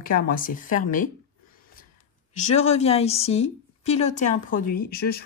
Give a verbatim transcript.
cas, moi, c'est fermé. Je reviens ici, piloter un produit, je